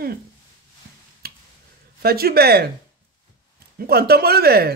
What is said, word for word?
Fais-tu belle? Nous comptons pour le belle.